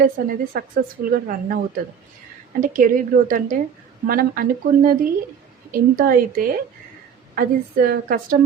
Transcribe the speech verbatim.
Process అనేది సక్సెస్ఫుల్గా run అవుతుంది. అంటే కెరీర్ గ్రోత్ అంటే మనం అనుకున్నది ఎంత అయితే అది కస్టమర్